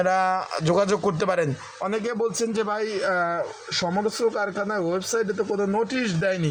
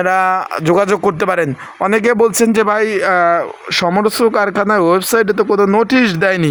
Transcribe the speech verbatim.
যোগাযোগ করতে পারেন। অনেকে বলছেন যে ভাই সমরস কারখানার ওয়েবসাইটে তো কোনো নোটিশ দেয়নি।